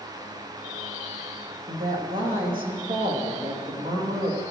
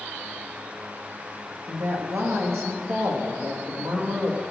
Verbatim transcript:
That rise and fall, that the murmur of